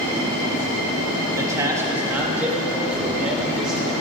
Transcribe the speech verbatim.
The task is not difficult to get this